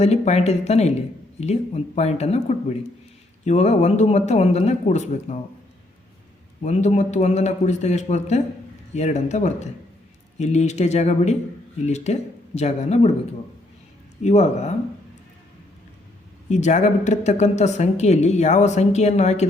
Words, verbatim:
ಇಲ್ಲಿ ಪಾಯಿಂಟ್ ಇದೆ ತಾನೇ, ಇಲ್ಲಿ ಇಲ್ಲಿ ಒಂದು ಪಾಯಿಂಟನ್ನು ಕೊಟ್ಬಿಡಿ. ಇವಾಗ ಒಂದು ಮತ್ತು ಒಂದನ್ನು ಕೂಡಿಸ್ಬೇಕು ನಾವು. ಒಂದು ಮತ್ತು ಒಂದನ್ನು ಕೂಡಿಸಿದಾಗ ಎಷ್ಟು ಬರುತ್ತೆ? ಎರಡು ಅಂತ ಬರುತ್ತೆ. ಇಲ್ಲಿ ಇಷ್ಟೇ ಜಾಗ ಬಿಡಿ, ಇಲ್ಲಿ ಇಷ್ಟೇ ಜಾಗನ ಬಿಡಬೇಕು. ಇವಾಗ ಈ ಜಾಗ ಬಿಟ್ಟಿರ್ತಕ್ಕಂಥ ಸಂಖ್ಯೆಯಲ್ಲಿ ಯಾವ ಸಂಖ್ಯೆಯನ್ನು ಹಾಕಿದ